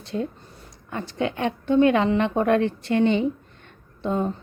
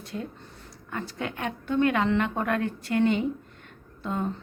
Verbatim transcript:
আজকে একদমই রান্না করার ইচ্ছে নেই, তো